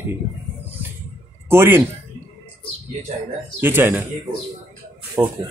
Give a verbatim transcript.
ठीक है। कोरियन, ये चाइना, ये चाइना, ओके।